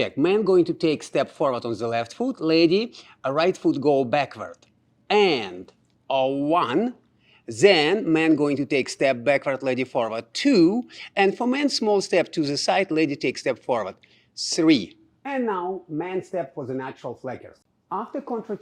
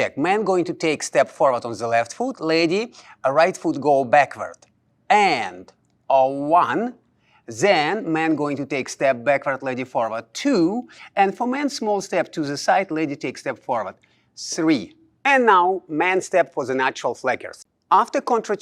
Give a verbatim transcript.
Check. Man going to take step forward on the left foot. Lady, a right foot go backward. And a one. Then man going to take step backward, lady forward. Two. And for man, small step to the side, lady take step forward. Three. And now man step for the natural flankers. After contra